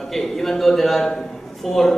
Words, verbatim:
Okay, even though there are four